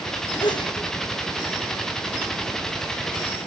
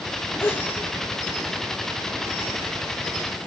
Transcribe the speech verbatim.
(no speech)